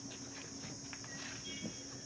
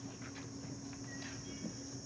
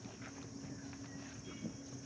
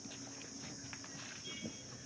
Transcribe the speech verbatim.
(no speech)